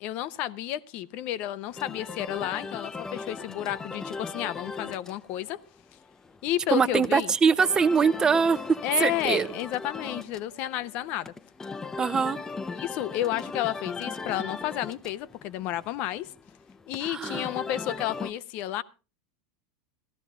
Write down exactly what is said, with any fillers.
eu não sabia que... Primeiro, ela não sabia se era lá, então ela só fechou esse buraco de, tipo assim, ah, vamos fazer alguma coisa. E, tipo, uma tentativa vi, sem muita é, certeza. Exatamente, entendeu? Sem analisar nada. Uhum. Isso, eu acho que ela fez isso pra ela não fazer a limpeza, porque demorava mais. E tinha uma pessoa que ela conhecia lá,